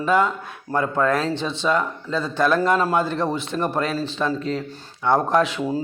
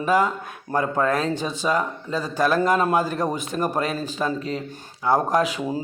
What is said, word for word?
మరి ప్రయాణించవచ్చా లేదా తెలంగాణ మాదిరిగా ఉచితంగా ప్రయాణించడానికి అవకాశం ఉందా?